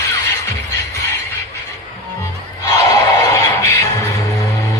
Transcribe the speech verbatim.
(no speech)